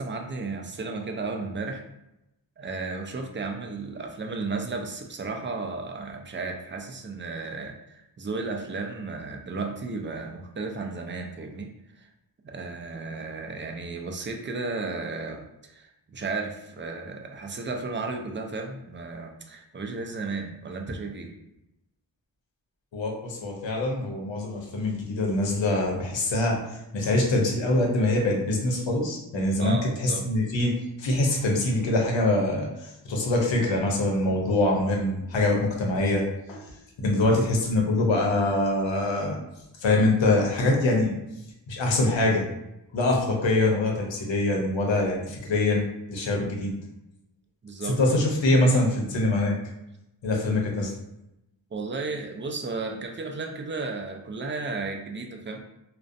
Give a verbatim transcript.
معدي على السينما كده أول امبارح. آه وشفت يا عم الأفلام اللي نازلة، بس بصراحة مش عارف، حاسس إن آه، ذوق الأفلام آه، دلوقتي بقى مختلف عن زمان، فاهمني؟ آه يعني بصيت كده، آه، مش عارف، آه حسيت الأفلام العربي كلها، فاهم؟ آه مفيش زي زمان، ولا أنت شايف إيه؟ هو بص هو فعلا هو معظم الافلام الجديده اللي نازله بحسها ما فيهاش تمثيل قوي قد ما هي بقت بيزنس خالص. يعني زمان اه، كنت تحس بالظبط. ان في في حس تمثيلي كده، حاجه بتوصلك فكره، مثلا موضوع مهم، حاجه مجتمعيه. لكن دلوقتي تحس ان كله بقى فاهم انت حاجات يعني مش احسن حاجه، لا اخلاقيا ولا تمثيليا ولا يعني فكريا للشباب الجديد. بس انت اصلا بالظبط. شفت ايه مثلا في السينما هناك؟ ايه الافلام اللي كانت نازله؟ والله بص، هو كان في أفلام كده كلها جديدة، فاهم؟